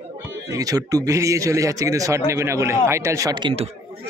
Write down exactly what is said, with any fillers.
দেখি ছোট্টু বেরিয়ে চলে যাচ্ছে কিন্তু শট নেবে না বলে, ভাইটাল শট কিন্তু